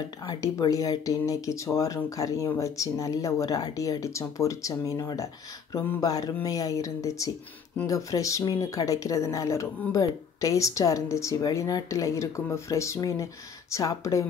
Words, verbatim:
அடிபொலியாயிட்டு இன்றைக்கி சோறும் கறியும் வச்சு நல்ல ஒரு அடி அடித்தோம் பொரிச்ச மீனோட. ரொம்ப அருமையாக இருந்துச்சு. இங்கே ஃப்ரெஷ் மீன் கிடைக்கிறதுனால ரொம்ப டேஸ்ட்டாக இருந்துச்சு. வெளிநாட்டில் இருக்கும்போது ஃப்ரெஷ் மீன் சாப்பிடவே